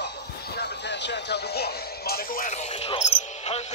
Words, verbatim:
Capitan Chantal Dubois, Monaco Animal Control. Perfect.